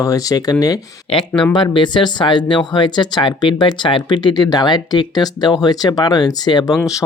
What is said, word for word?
হয়েছে। এখানে এক নাম্বার বেসের সাইজ নেওয়া হয়েছে চার ফিট বাই চার ফিট, এটি ঢালাই থিকনেস দেওয়া হয়েছে বারো ইঞ্চি এবং